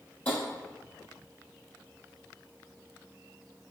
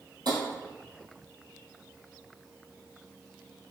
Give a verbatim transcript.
(no speech)